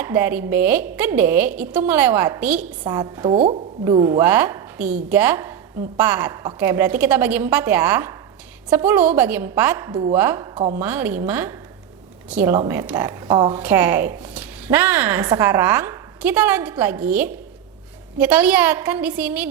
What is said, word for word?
dari B ke D itu melewati satu, dua, tiga, empat. Oke, berarti kita bagi empat ya. sepuluh bagi empat, dua koma lima kilometer. Oke. Nah, sekarang kita lanjut lagi. Kita lihat kan di sini